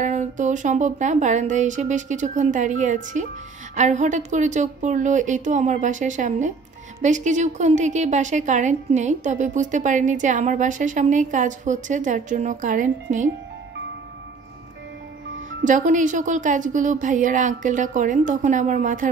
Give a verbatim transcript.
তো সম্ভব না, বারান্দায় এসে বেশ কিছুক্ষণ দাঁড়িয়ে আছি। আর হঠাৎ করে চোখ পড়লো এই তো আমার বাসার সামনে। বেশ কিছুক্ষণ থেকে বাসায় কারেন্ট নেই, তবে বুঝতে পারিনি যে আমার বাসার সামনেই কাজ হচ্ছে, যার জন্য কারেন্ট নেই। যখন এই সকল কাজগুলো ভাইয়ারা আঙ্কেলরা করেন তখন আমার মাথার